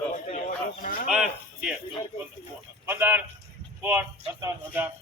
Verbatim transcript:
બે પંદર સોળ સત્તર અઢાર